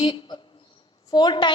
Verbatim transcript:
four times